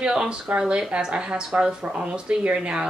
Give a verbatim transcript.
On Scarlett, as I had Scarlett for almost a year now.